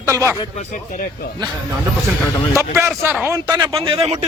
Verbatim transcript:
ತಪ್ಪ್ಯಾರ sir ಅವನ್ ತಾನೇ ಬಂದು ಎದೆ ಮುಟ್ಟಿ